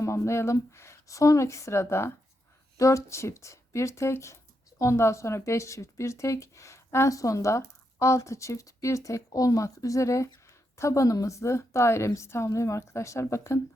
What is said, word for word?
tamamlayalım. Sonraki sırada dört çift bir tek, ondan sonra beş çift bir tek, en sonda altı çift bir tek olmak üzere tabanımızı, dairemizi tamamlayalım arkadaşlar. Bakın